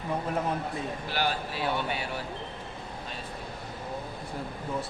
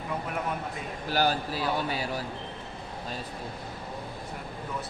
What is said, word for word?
Wala akong play. Wala akong play ako mayroon. Minus two. So, dos